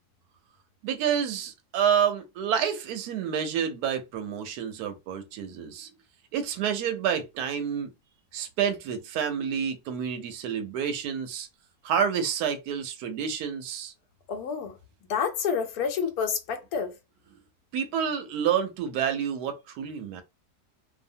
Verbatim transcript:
Because um, life isn't measured by promotions or purchases, it's measured by time spent with family, community celebrations, harvest cycles, traditions. Oh, that's a refreshing perspective. People learn to value what truly matters.